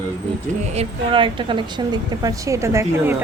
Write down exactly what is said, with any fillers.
এরপর আরেকটা কালেকশন দেখতে পাচ্ছি, এটা দেখেন।